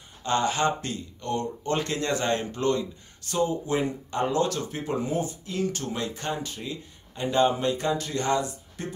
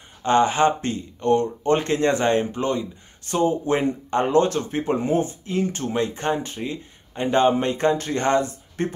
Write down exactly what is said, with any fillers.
are happy, or all Kenyans are employed. So when a lot of people move into my country, and uh, my country has